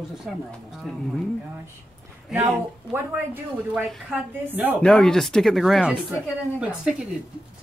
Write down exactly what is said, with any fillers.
It was the summer almost. Oh mm-hmm. my gosh. Now, what do I do? Do I cut this? No. No, you just stick it in the ground. You just stick it in the ground. But stick it in.